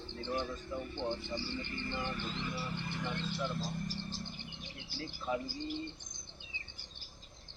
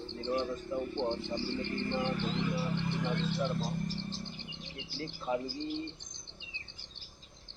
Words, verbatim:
निघणारच उपवास साबरमतीना ધોરીના વિસ્તારમાં કેટલીક ખાનગી